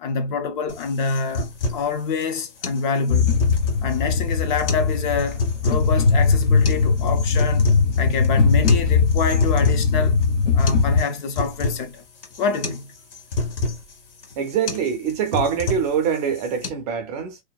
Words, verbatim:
and the portable and uh, always and valuable. And next thing is a laptop is a robust accessibility to option like a, but many require to additional uh, perhaps the software setup. What do you think? Exactly. It's a cognitive load and uh, attention patterns.